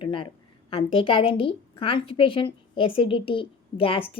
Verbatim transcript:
అంటున్నారు. అంతేకాదండి, constipation, acidity, gastric